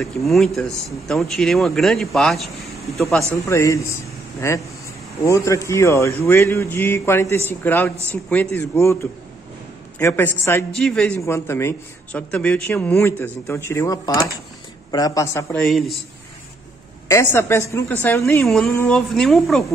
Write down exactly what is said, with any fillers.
aqui, muitas. Então tirei uma grande parte e tô passando para eles, né? Outra aqui, ó, joelho de quarenta e cinco graus de cinquenta esgoto. É o peça que sai de vez em quando também, só que também eu tinha muitas, então eu tirei uma parte para passar para eles. Essa peça que nunca saiu nenhuma, não houve nenhuma procura.